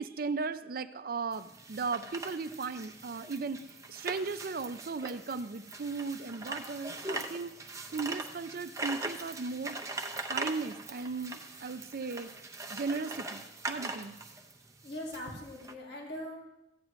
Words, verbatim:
standards like uh, the people we find, uh, even strangers are also welcomed with food and water. In India's culture teaches us more kindness and I would say generosity. What do you think? Yes, absolutely. And uh,